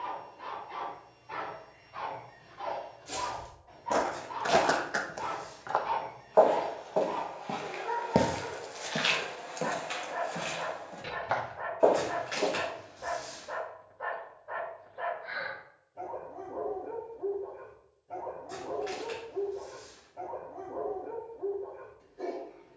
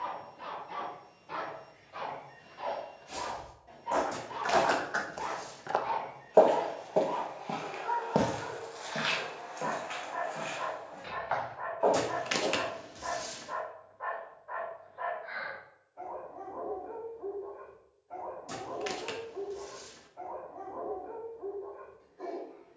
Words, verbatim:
(no speech)